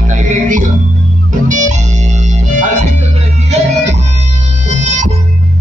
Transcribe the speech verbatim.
(no speech)